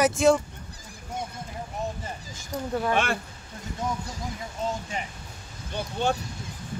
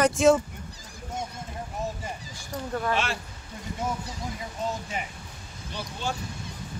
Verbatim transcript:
Хотел... Что он говорит?